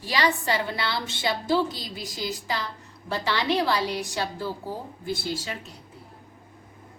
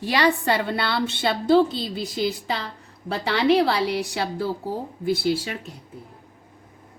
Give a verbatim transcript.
या सर्वनाम शब्दों की विशेषता बताने वाले शब्दों को विशेषण कहते हैं।